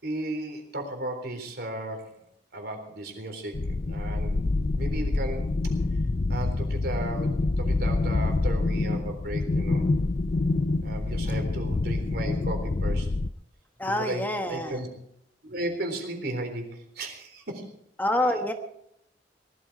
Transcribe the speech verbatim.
we talk about this uh, about this music, and maybe we can uh, talk it out talk it out uh, after we have a break. You know, uh, because I have to drink my coffee first. Oh Before I I feel yeah. I feel sleepy, Heidi. Oh yeah.